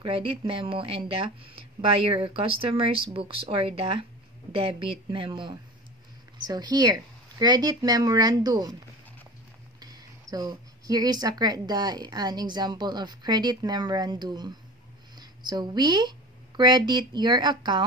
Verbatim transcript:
credit memo, and the buyer or customer's books or the debit memo. So here, credit memorandum. So here is a the, an example of credit memorandum. So we credit your account